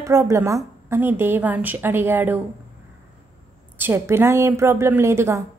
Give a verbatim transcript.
ప్రాబ్లమా అని దేవాంశ్ అడిగాడు. చెప్పినా ఏం ప్రాబ్లం లేదుగా,